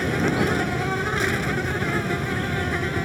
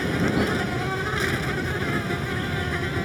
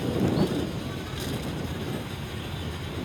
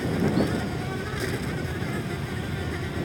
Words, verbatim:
(no speech)